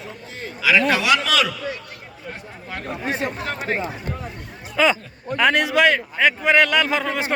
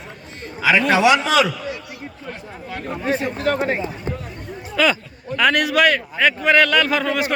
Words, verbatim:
আরেকটা one more Anis ভাই একবারে লাল পারফরম্যান্স